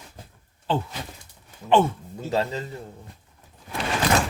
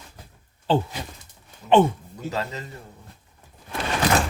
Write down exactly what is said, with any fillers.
어우, 어우, 문도 안 열려.